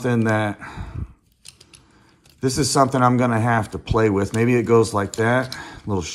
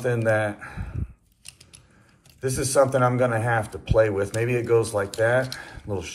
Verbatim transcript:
that this is something I'm gonna have to play with. Maybe it goes like that, a little